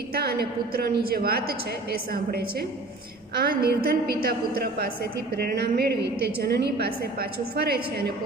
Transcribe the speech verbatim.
પિતા અને પુત્રની જે વાત છે એ સાંભળે છે। આ નિર્ધન પિતા પુત્ર પાસેથી પ્રેરણા મેળવી તે જનની પાસે પાછું ફરે છે અને